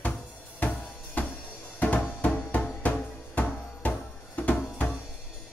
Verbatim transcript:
(no speech)